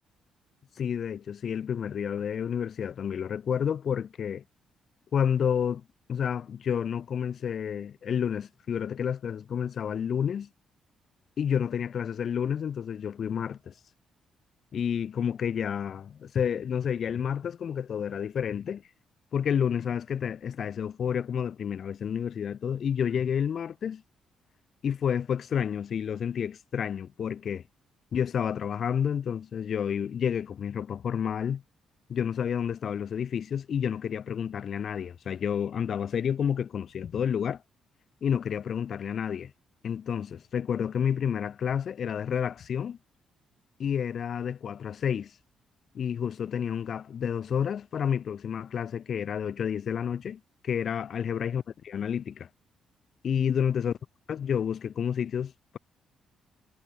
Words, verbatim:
Sí, de hecho, sí, el primer día de universidad también lo recuerdo porque cuando, o sea, yo no comencé el lunes, figúrate que las clases comenzaban el lunes y yo no tenía clases el lunes, entonces yo fui martes. Y como que ya, se, no sé, ya el martes como que todo era diferente, porque el lunes sabes que te- está esa euforia como de primera vez en la universidad y todo, y yo llegué el martes y fue, fue extraño, sí, lo sentí extraño, porque yo estaba trabajando, entonces yo i- llegué con mi ropa formal, yo no sabía dónde estaban los edificios y yo no quería preguntarle a nadie, o sea, yo andaba serio como que conocía todo el lugar y no quería preguntarle a nadie. Entonces, recuerdo que mi primera clase era de redacción y era de cuatro a seis y justo tenía un gap de dos horas para mi próxima clase que era de ocho a diez de la noche, que era álgebra y geometría analítica. Y durante esas horas yo busqué como sitios,